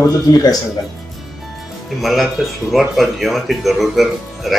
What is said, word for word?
तुम्ही काय सांगाल? मला तर सुरुवात जेव्हा ते गरोदर